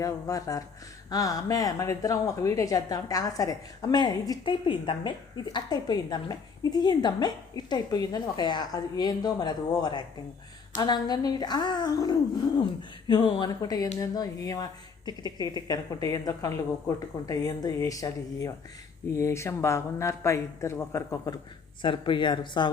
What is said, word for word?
ఎవ్వరారు అమ్మే మన ఇద్దరం ఒక వీడియో చేద్దామంటే ఆ సరే అమ్మే ఇది ఇట్టయిపోయిందమ్మే ఇది అట్టయిపోయిందమ్మే ఇది ఏందమ్మే ఇట్టయిపోయిందని ఒక అది ఏందో మరి అది ఓవర్ యాక్టింగ్ అనగానే అవును అనుకుంటే ఏందేందో ఏమో టిక్ టిక్ టిక్ టిక్ అనుకుంటే ఏందో కళ్ళు కొట్టుకుంటే ఏందో వేసాడు ఏమో ఈ వేషం బాగున్నారు పై ఇద్దరు ఒకరికొకరు సరిపోయారు సాగు